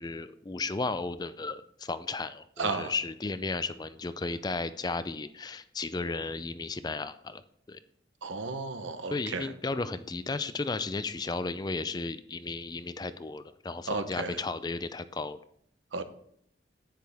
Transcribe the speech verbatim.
是五十万欧的房产或者是店面啊什么，你就可以带家里几个人移民西班牙了。对，哦，所以移民标准很低，但是这段时间取消了，因为也是移民移民太多了，然后房价被炒得有点太高了。